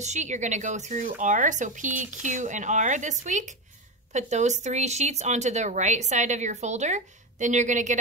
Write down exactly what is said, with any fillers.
sheet you're going to go through R, so P, Q, and R this week. Put those three sheets onto the right side of your folder. Then you're going to get